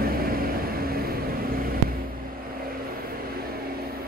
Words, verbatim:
(no speech)